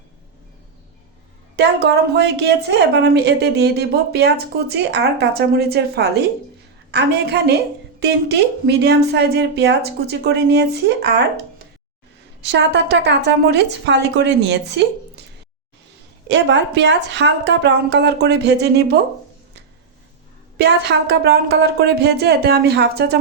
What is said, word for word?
তেল গরম হয়ে গিয়েছে, এবার আমি এতে দিয়ে দিব পেঁয়াজ কুচি আর কাঁচামরিচের ফালি। আমি এখানে তিনটি মিডিয়াম সাইজের পেঁয়াজ কুচি করে নিয়েছি আর সাত আটটা কাঁচামরিচ ফালি করে নিয়েছি। এবার পেঁয়াজ হালকা ব্রাউন কালার করে ভেজে নিব। পেঁয়াজ হালকা ব্রাউন কালার করে ভেজে এতে আমি হাফ চা